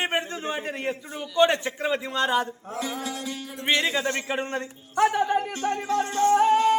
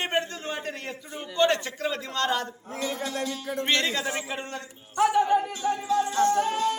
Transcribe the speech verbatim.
పెడుతుంది అంటే ఎత్తుడు కూడా చక్రవర్తి మహారాజు వీరి కథ ఇక్కడ ఉన్నది.